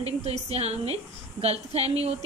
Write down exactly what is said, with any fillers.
तो इससे हमें गलतफहमी होती